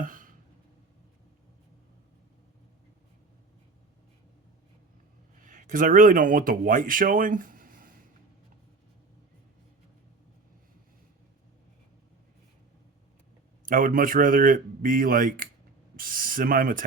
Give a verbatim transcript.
because I really don't want the white showing. I would much rather it be like semi-metallic.